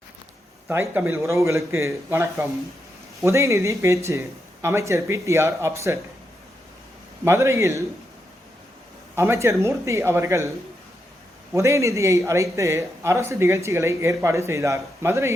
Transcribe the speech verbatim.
தாய் தமிழ் உறவுகளுக்கு வணக்கம். உதயநிதி பேச்சு. அமைச்சர் பிடிஆர் அப்செட். மதுரையில் அமைச்சர் மூர்த்தி அவர்கள் உதயநிதியை அழைத்து அரசு நிகழ்ச்சிகளை ஏற்பாடு செய்தார். மதுரை